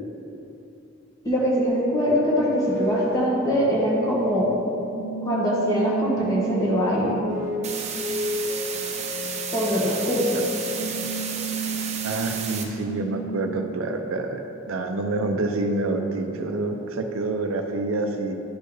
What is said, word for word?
Lo que sí recuerdo que participé bastante eran como cuando hacían las competencias de baile con otros cursos. Ah, sí, sí, yo me acuerdo, claro, que estaban los mejor decir, mejor dicho, saqué geografía así.